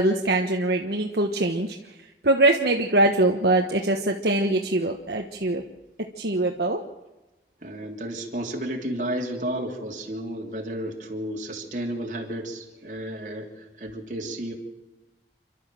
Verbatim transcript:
can generate meaningful change. Progress may be gradual, but it is certainly achievable. achievable. achievable. Uh, the responsibility lies with all of us, you know, whether through sustainable habits, uh, advocacy,